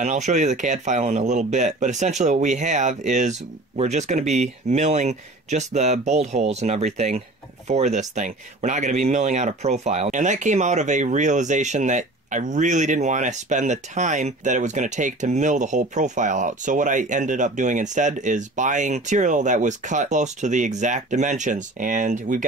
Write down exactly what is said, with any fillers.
And I'll show you the C A D file in a little bit. But essentially what we have is we're just going to be milling just the bolt holes and everything for this thing. We're not going to be milling out a profile. And that came out of a realization that I really didn't want to spend the time that it was going to take to mill the whole profile out. So what I ended up doing instead is buying material that was cut close to the exact dimensions. And we've got